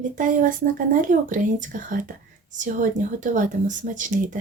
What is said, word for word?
Вітаю вас на каналі Українська хата. Сьогодні готуватиму смачний та